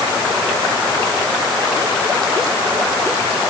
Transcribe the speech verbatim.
(no speech)